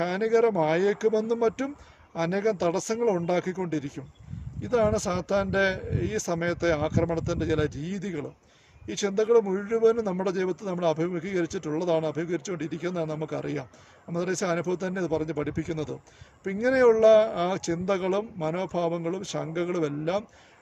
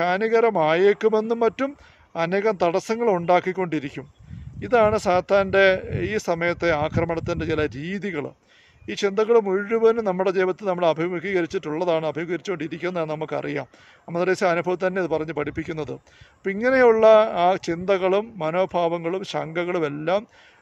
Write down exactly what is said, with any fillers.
ഹാനികരമായേക്കുമെന്നും മറ്റും അനേകം തടസ്സങ്ങൾ ഉണ്ടാക്കിക്കൊണ്ടിരിക്കും. ഇതാണ് സാത്താൻ്റെ ഈ സമയത്തെ ആക്രമണത്തിൻ്റെ ചില രീതികൾ. ഈ ചിന്തകൾ മുഴുവനും നമ്മുടെ ജീവിതത്തിൽ നമ്മൾ അഭിമുഖീകരിച്ചിട്ടുള്ളതാണ്, അഭിമുഖീകരിച്ചുകൊണ്ടിരിക്കുന്നതാണ്, നമുക്കറിയാം. അമ്മദ്രേസ അനുഭവം തന്നെ ഇത് പറഞ്ഞ് പഠിപ്പിക്കുന്നത്. അപ്പം ഇങ്ങനെയുള്ള ആ ചിന്തകളും മനോഭാവങ്ങളും ശങ്കകളും എല്ലാം